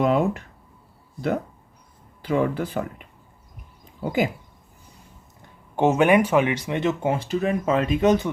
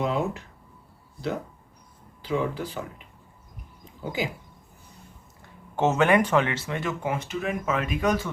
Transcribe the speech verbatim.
throughout the throughout the solid. Okay. Covalent solids में जो constituent particles